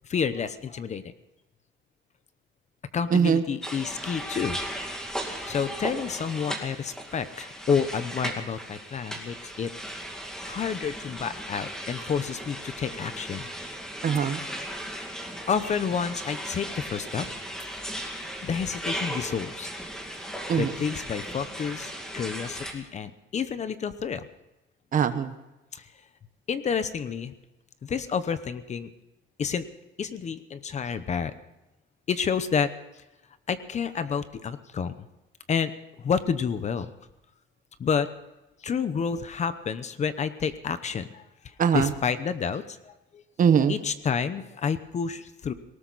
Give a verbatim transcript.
fear less intimidating. Mm-hmm. Accountability is key too. So telling someone I respect or admire about my plan makes it harder to back out and forces me to take action. Uh-huh. Often, once I take the first step, the hesitation dissolves, Mm-hmm. replaced by focus, curiosity, and even a little thrill. Uh-huh. Interestingly, this overthinking isn't isn't the entire bad. It shows that I care about the outcome and what to do well. But true growth happens when I take action, Uh-huh. despite the doubts. Mm-hmm. Each time I push through